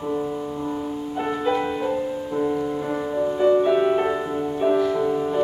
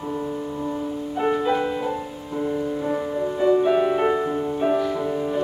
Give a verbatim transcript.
(no speech)